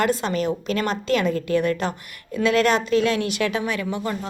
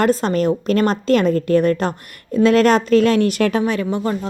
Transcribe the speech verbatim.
ഒരുപാട് സമയവും. പിന്നെ മത്തിയാണ് കിട്ടിയത് കേട്ടോ. ഇന്നലെ രാത്രിയിൽ അനീഷേട്ടൻ വരുമ്പോൾ കൊണ്ടുവന്ന